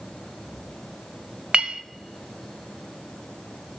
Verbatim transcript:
(no speech)